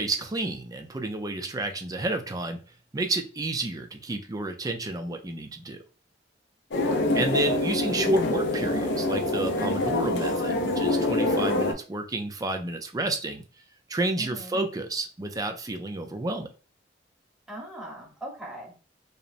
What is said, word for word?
space clean and putting away distractions ahead of time makes it easier to keep your attention on what you need to do. And then using short work periods like the Pomodoro method, which is twenty-five minutes working, five minutes resting, trains your Mhm. focus without feeling overwhelming. Ah, okay.